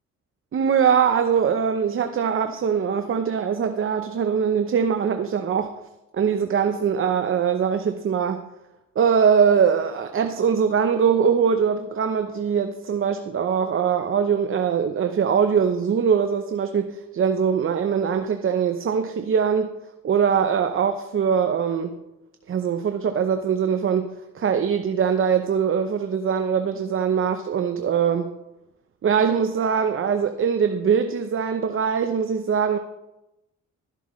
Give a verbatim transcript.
Hm, ja, also, ähm, ich hatte habe so 'n, äh, Freund, der ist halt da total drin in dem Thema und hat mich dann auch an diese ganzen, äh, äh, sage ich jetzt mal, äh, Apps und so rangeholt oder Programme, die jetzt zum Beispiel auch, äh, Audio äh, äh, für Audio, Suno oder so was zum Beispiel, die dann so mal eben in einem Klick da irgendwie 'n Song kreieren oder, äh, auch für, ähm, ja, so Photoshop-Ersatz im Sinne von K I, die dann da jetzt so, äh, Fotodesign oder Bilddesign macht und, ähm, ja, ich muss sagen, also in dem Bilddesign-Bereich muss ich sagen